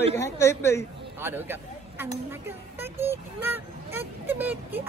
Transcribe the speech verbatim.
Hát tiếp đi. Thôi được kìa. Anh là cái